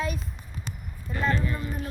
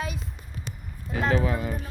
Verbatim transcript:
guys.